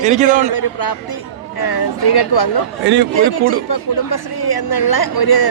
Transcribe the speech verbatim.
എനിക്ക് തോന്നുന്നു ഒരു പ്രാപ്തി സ്ത്രീകൾക്ക് വന്നു. ഇനി ഒരു കുടുംബശ്രീ എന്നുള്ള ഒരു